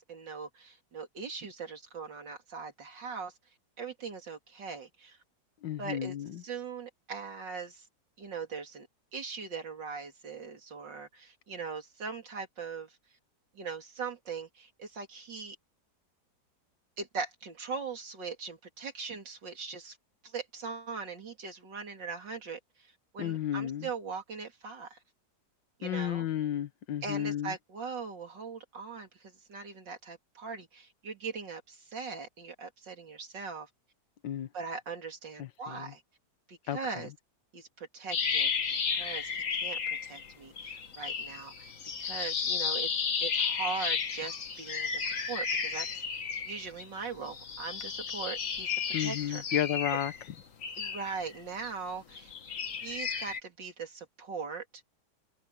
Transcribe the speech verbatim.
and no no issues that is going on outside the house, everything is okay. But as Mhm. soon as, you know, there's an issue that arises or, you know, some type of, you know, something, it's like he it that control switch and protection switch just flips on and he just running at a hundred when I'm Mhm. still walking at five, you know? Mm. And it's Mhm. like, "Whoa, hold on," because it's not even that type of party. You're getting upset and you're upsetting yourself, Mm. but I understand I see. why. Okay. Because he's protective, because he can't protect me right now, because, you know, it's it's hard just being the support because that's usually my role. I'm the support, he's the Mhm. protector. You're the But rock. right now, he's got to be the support